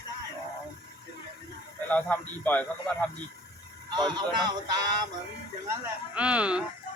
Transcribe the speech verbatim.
แต่เราทำดีบ่อยเขาก็มาทำดีบ่อยเอาหน้าเอาตาเหมือนอย่างนั้นแหละอืม